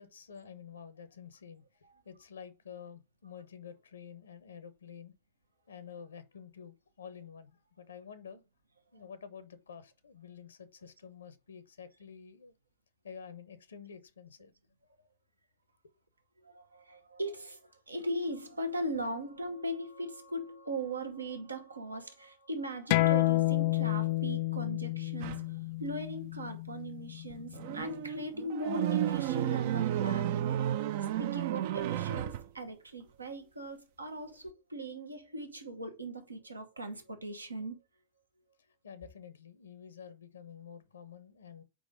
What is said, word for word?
That's, uh, I mean, wow, that's insane. It's like uh, merging a train, an aeroplane, and a vacuum tube all in one. But I wonder, you know, what about the cost? Building such system must be exactly, uh, I mean, extremely expensive. It's it is, but the long-term benefits could overweigh the cost. Imagine reducing traffic congestions, lowering carbon emissions, and creating more efficient environments. Speaking of emissions, electric vehicles are also playing a huge role in the future of transportation. Yeah, definitely. E Vs are becoming more common, and